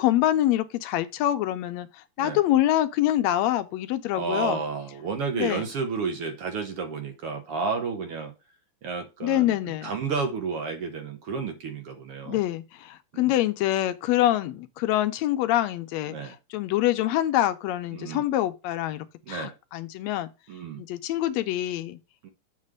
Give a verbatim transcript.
건반은 이렇게 잘 쳐." 그러면은 "나도 네. 몰라. 그냥 나와." 뭐 이러더라고요. 아 워낙에 네. 연습으로 이제 다져지다 보니까 바로 그냥 약간 그 네네네. 감각으로 알게 되는 그런 느낌인가 보네요. 네. 음. 근데 인제 그런 그런 친구랑 인제 네. 좀 "노래 좀 한다." 그러는 인제 음. 선배 오빠랑 이렇게 네. 탁 앉으면 음. 인제 친구들이 음.